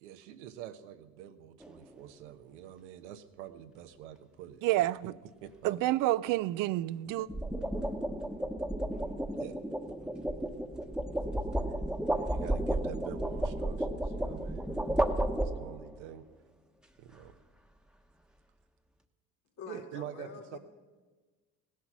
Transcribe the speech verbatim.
Yeah, she just acts like a bimbo twenty-four seven. You know what I mean? That's probably the best way I can put it. Yeah, a bimbo can can do. Yeah. You gotta give that bimbo instructions. You know what I mean? That's the only thing. You know. Like, yeah, you might got to talk.